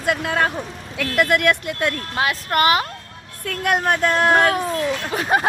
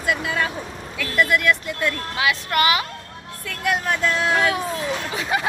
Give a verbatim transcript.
जगणार आहोत एकटं जरी असले तरी. माय स्ट्रॉंग सिंगल मदर.